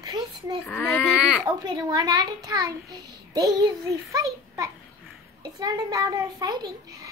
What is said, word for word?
Christmas, my babies open one at a time. They usually fight, but it's not a matter of fighting.